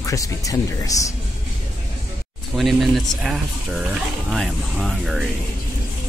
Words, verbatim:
crispy tenders. twenty minutes after, I am hungry.